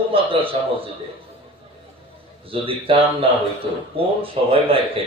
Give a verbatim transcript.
মাদ্রাসা মসজিদে যদি কাম না হইতো কোন সবাই মায়ের